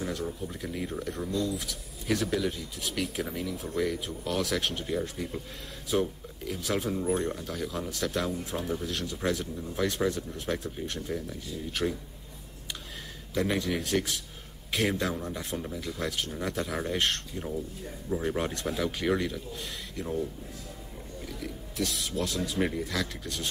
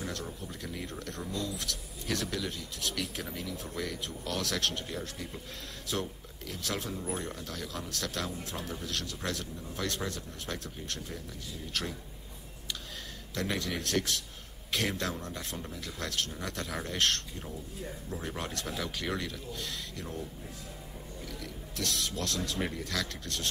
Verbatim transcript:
As a Republican leader, it removed his ability to speak in a meaningful way to all sections of the Irish people. So himself and Rory and Daithí O'Connell stepped down from their positions of president and vice president respectively of Sinn Féin in nineteen eighty-three. Then nineteen eighty-six came down on that fundamental question, and at that Ardèche, you know, Rory Brody spelled out clearly that, you know, this wasn't merely a tactic, this was